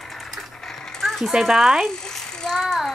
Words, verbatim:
Can you say bye?